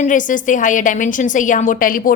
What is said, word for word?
races थे, higher dimension से यहाँ वो टेलीपोर्ट